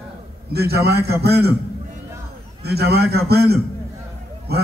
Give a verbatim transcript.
Ndio Jamaica kwenu? Ndio Jamaica kwenu?